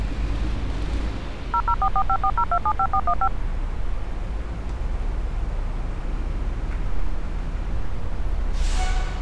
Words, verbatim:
(no speech)